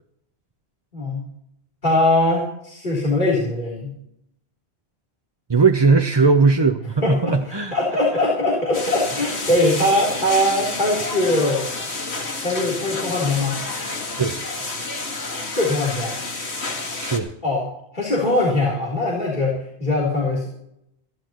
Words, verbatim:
啊，它是什么类型的电影？你会只能蛇不是吗？所以它它它是它是它是科幻片吗？是是科幻片。是，哦，它是科幻片啊，那那这一下子范围